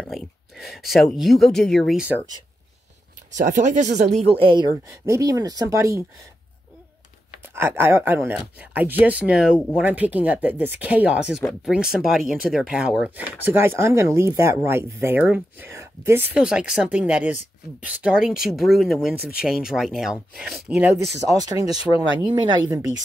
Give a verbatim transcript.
So you go do your research. So I feel like this is a legal aid, or maybe even somebody, I, I, I don't know. I just know what I'm picking up, that this chaos is what brings somebody into their power. So guys, I'm going to leave that right there. This feels like something that is starting to brew in the winds of change right now. You know, this is all starting to swirl around. You may not even be